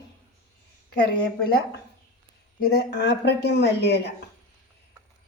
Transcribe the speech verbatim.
കറിവേപ്പില, ഇത് ആഫ്രിക്കൻ മല്ലിയില,